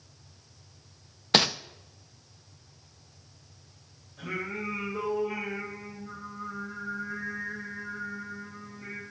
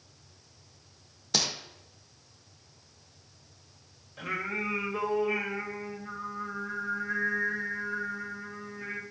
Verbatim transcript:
(no speech)